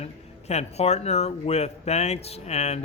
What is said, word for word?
can partner with banks and